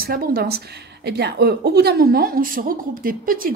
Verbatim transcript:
l'abondance. Eh bien, euh, au bout d'un moment, on se regroupe des petits